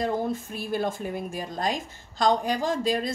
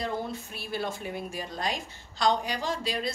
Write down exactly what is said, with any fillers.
their own free will of living their life. However, there is